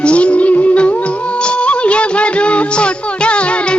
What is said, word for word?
నిన్ను ఎవరు కొట్టారంట